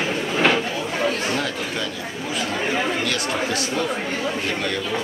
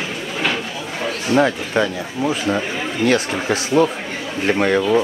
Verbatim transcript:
Надя, Таня, можно несколько слов для моего